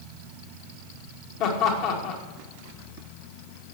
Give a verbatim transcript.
(no speech)